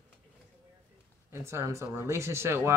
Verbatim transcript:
In terms of relationship wise.